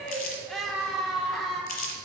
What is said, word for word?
(no speech)